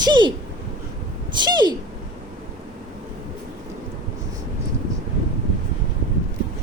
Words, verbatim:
ছি ছি